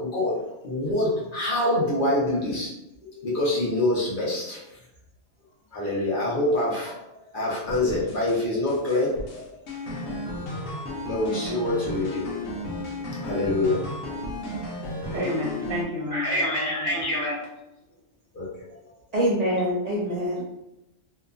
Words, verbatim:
God, what, how do I do this? Because he knows best. Hallelujah. I hope I've, I've answered, but if it's not clear, then we'll see what we do. Hallelujah. Amen. Thank you, man. Amen. Thank you, man. Okay. Amen. Amen.